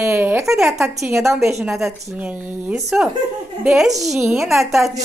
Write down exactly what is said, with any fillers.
É, cadê a Tatinha? Dá um beijo na Tatinha, isso. Beijinho na Tatinha.